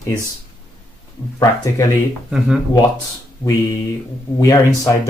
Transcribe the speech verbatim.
is practically mm-hmm. what we we are inside